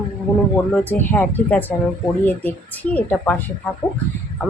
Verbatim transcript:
বুনু বললো যে হ্যাঁ ঠিক আছে আমি পরিয়ে দেখছি, এটা পাশে থাকুক।